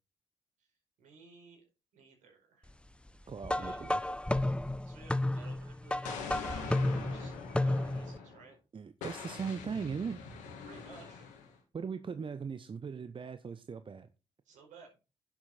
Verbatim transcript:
Me neither. Cool. So we have telekinesis, right? It's the same thing, isn't it? Pretty much. Where do we put telekinesis? We put it in bad, so it's still bad. It's still bad.